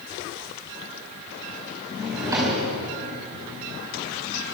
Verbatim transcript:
(no speech)